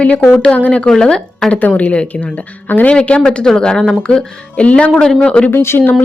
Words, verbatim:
വലിയ കോട്ട് അങ്ങനെയൊക്കെ ഉള്ളത് അടുത്ത മുറിയിൽ വെക്കുന്നുണ്ട്. അങ്ങനെ വെക്കാൻ പറ്റത്തുള്ളൂ, കാരണം നമുക്ക് എല്ലാം കൂടെ ഒരുമ ഒരുമിച്ച് നമ്മൾ